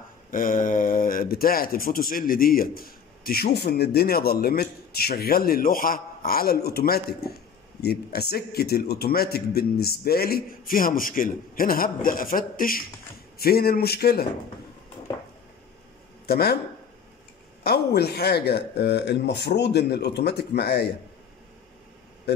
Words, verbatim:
بتاعه الفوتوسيل ديت تشوف ان الدنيا ظلمت تشغل لي اللوحه على الاوتوماتيك، يبقى سكه الاوتوماتيك بالنسبه لي فيها مشكله. هنا هبدا افتش فين المشكله. تمام؟ اول حاجه المفروض ان الاوتوماتيك معايا